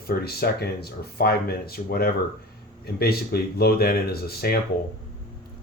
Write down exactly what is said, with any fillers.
thirty seconds or five minutes or whatever, and basically load that in as a sample